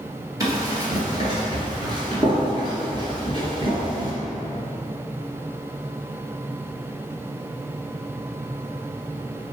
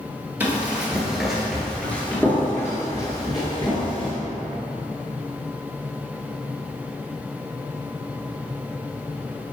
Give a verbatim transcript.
(no speech)